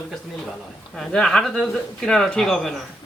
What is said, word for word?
কাছ থেকে নিলে ভালো হয়। হ্যাঁ, হাঁটাতে কিনানো ঠিক হবে না।